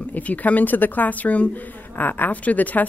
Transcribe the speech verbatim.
If you come into the classroom uh, after the test